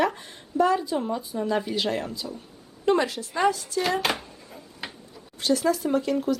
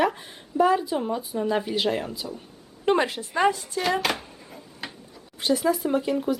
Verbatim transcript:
bardzo mocno nawilżającą. Numer szesnaście. W szesnastym okienku